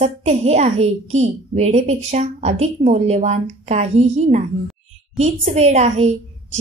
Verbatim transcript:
सत्य हे आहे की वेळेपेक्षा अधिक मौल्यवान काहीही नाही. हीच वेळ आहे